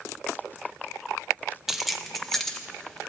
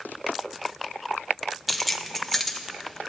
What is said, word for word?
(no speech)